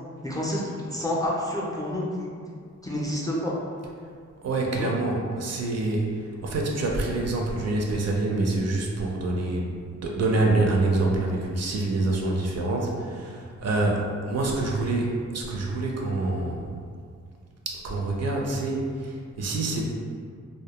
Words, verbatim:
Des concepts qui sont absurdes pour nous, qui n'existent pas. Ouais, clairement. C'est... En fait, tu as pris l'exemple d'une espèce alien, mais c'est juste pour donner, donner un, un exemple avec une civilisation différente. Euh, moi, ce que je voulais, ce que je voulais qu'on, qu'on regarde, c'est et si c'est